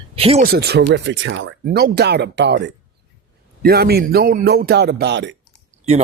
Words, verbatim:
He was a terrific talent, no doubt about it. You know what I mean? No, no doubt about it.